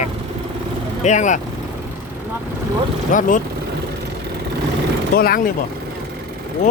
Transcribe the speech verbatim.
แดงล่ะน็อตรุดน็อตรุดตัวหลังนี่บ่